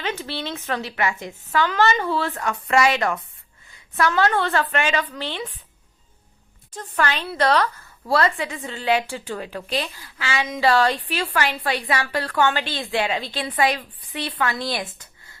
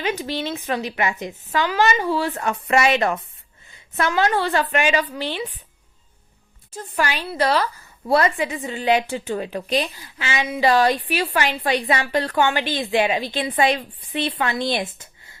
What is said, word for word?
meanings from the passage. Someone who is afraid of. Someone who is afraid of means to find the words that is related to it, okay? And uh, if you find, for example, comedy is there, we can say see funniest.